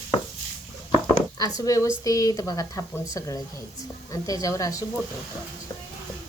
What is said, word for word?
असं व्यवस्थित बघा थापून सगळं घ्यायचं आणि त्याच्यावर अशी बोटं उठवायची.